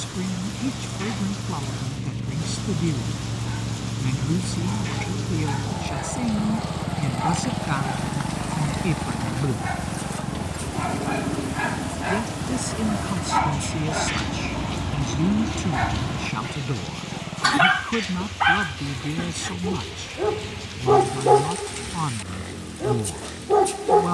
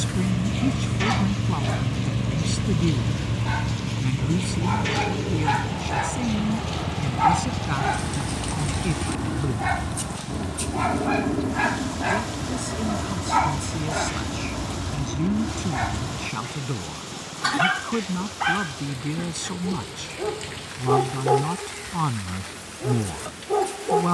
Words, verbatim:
Spring each fragrant flower that brings the dew. And Lucy hear siya sing and visit God on April blue. Yet this inconstancy is such as you too shall adore. I could not love thee, dear, so much, loved I not honored more.